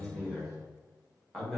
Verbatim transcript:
neither. I've